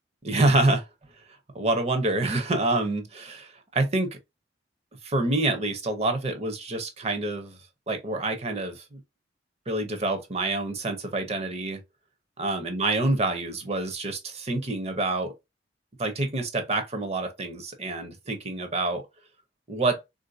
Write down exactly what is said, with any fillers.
Yeah. What a wonder. Um, I think for me, at least, a lot of it was just kind of like where I kind of really developed my own sense of identity, um, and my own values was just thinking about like taking a step back from a lot of things and thinking about what